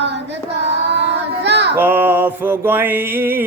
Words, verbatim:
Kaf gay